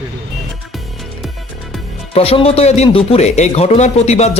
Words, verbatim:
প্রসঙ্গত এদিন দুপুরে এই ঘটনার প্রতিবাদ